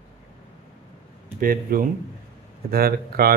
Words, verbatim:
bedroom, इधर car